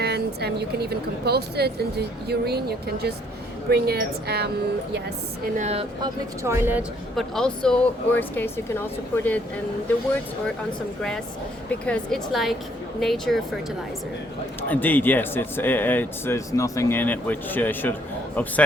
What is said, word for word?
and um, you can even compost it in the urine. You can just bring it, um, yes, in a public toilet, but also, worst case, you can also put it in the woods or on some grass, because it's like nature fertilizer. Indeed, yes, it's it's there's nothing in it which uh, should upset